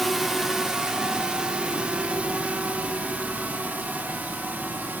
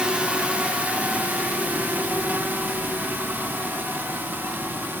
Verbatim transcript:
(no speech)